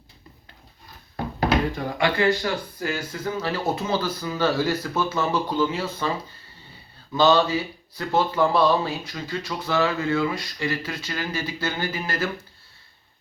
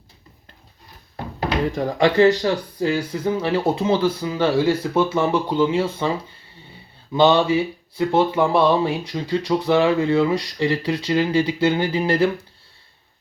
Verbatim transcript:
Evet arkadaşlar, sizin hani oturma odasında öyle spot lamba kullanıyorsam mavi spot lamba almayın. Çünkü çok zarar veriyormuş. Elektrikçilerin dediklerini dinledim.